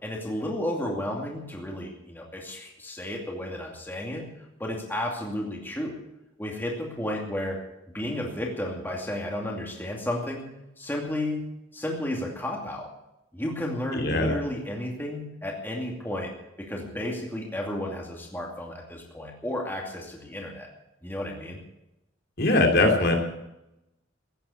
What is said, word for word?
and it's a little overwhelming to really, you know, say it the way that I'm saying it, but it's absolutely true. We've hit the point where being a victim by saying I don't understand something simply simply is a cop-out. You can learn Yeah. literally anything at any point because basically everyone has a smartphone at this point or access to the internet. You know what I mean? Yeah, definitely.